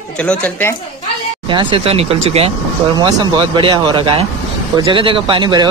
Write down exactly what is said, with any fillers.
तो चलो चलते हैं। यहाँ से तो निकल चुके हैं और मौसम बहुत बढ़िया हो रखा है और जगह जगह पानी भरे